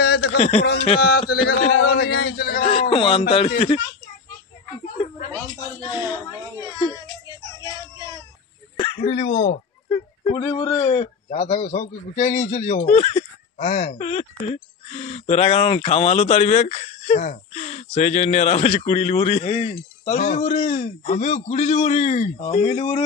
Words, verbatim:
চলে গেল চলে গেল যা থাকবে সবকে গুটাই নিয়ে চলে যাবো। হ্যাঁ তোরা কারণ খামালু তাড়িবে সেই জন্য কুড়ি লিবুরি আমিও কুড়ি লিবুরি আমি লিবুরি।